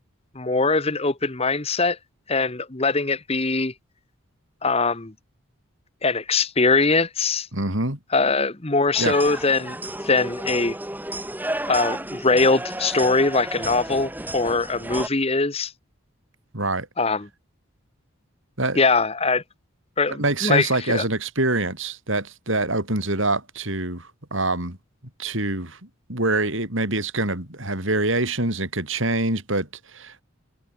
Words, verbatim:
more of an open mindset and letting it be um, an experience mm-hmm. uh, more so yeah. than than a uh, railed story like a novel or a movie is. Right. Um, that, yeah. I, that makes like, sense. Like uh, as an experience, that that opens it up to um, to where it, maybe it's going to have variations and could change, but